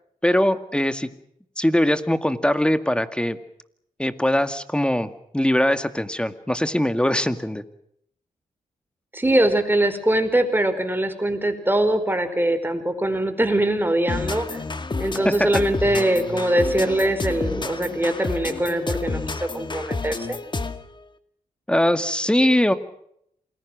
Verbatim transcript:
pero, eh, sí sí deberías como contarle para que, eh, puedas como librar esa tensión. No sé si me logras entender. Sí, o sea, que les cuente, pero que no les cuente todo para que tampoco no lo terminen odiando. Entonces, solamente como decirles el o sea, que ya terminé con él porque no quiso comprometerse. Ah, sí, o